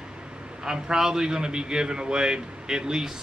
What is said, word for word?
I'm probably going to be giving away at least